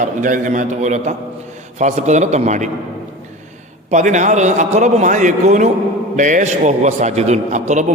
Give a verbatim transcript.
മുജാഹിദ് ജമാഅത്ത് പോലത്തെ ഫാസിഖുകളുടെ തെമ്മാടി. പതിനാറ് അഖറബു മാ യകൂനു ഡാഷ് വഹുവ സാജിദുൻ. അഖറബു